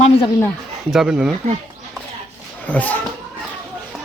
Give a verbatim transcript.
আমি যাবি না যাবেন না আচ্ছা